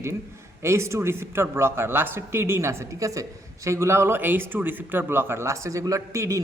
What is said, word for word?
H two receptor blocker, লাস্টে টিডিন আছে, ঠিক আছে, সেইগুলো হলো এইচ টু রিসিপ্টর ব্লকার, লাস্টে যেগুলো টিডিন